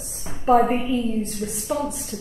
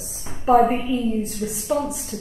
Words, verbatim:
by the E U's response to